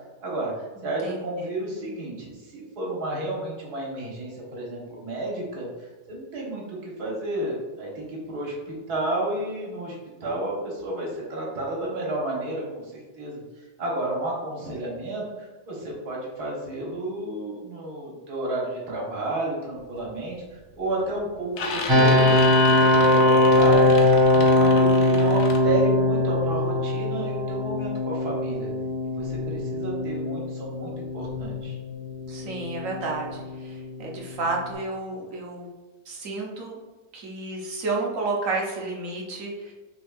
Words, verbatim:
Agora, você haja de Entendi. convir o seguinte, se for uma realmente uma emergência, por exemplo, médica, você não tem muito o que fazer, aí tem que ir para o hospital e no hospital a pessoa vai ser tratada da melhor maneira, com certeza. Agora, um aconselhamento, você pode fazê-lo no teu horário de trabalho, tranquilamente, ou até um pouco depois, eh, à tarde, algo que não altere muito a tua rotina e o teu momento com a família, que você precisa ter muito, são muito importantes. Sim, é verdade. É, de fato, eu eu sinto que se eu não colocar esse limite